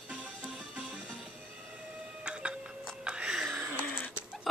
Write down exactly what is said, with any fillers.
(no speech)